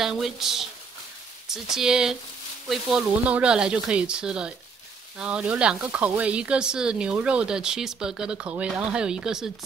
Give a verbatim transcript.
sandwich， 直接微波炉弄热来就可以吃了。然后有两个口味，一个是牛肉的 cheeseburger 的口味，然后还有一个是